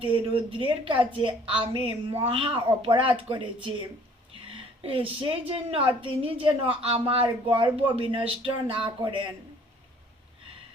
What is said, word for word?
রুদ্রের কাছে আমি মহা অপরাধ করেছি, সেই জন্য তিনি যেন আমার গর্ব বিনষ্ট না করেন।